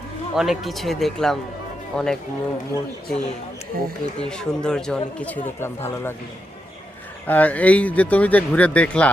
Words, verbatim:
অনেক কিছুই দেখলাম, অনেক মূর্তি, প্রকৃতির সৌন্দর্য, অনেক কিছু দেখলাম, ভালো লাগলো। এই যে তুমি যে ঘুরে দেখলা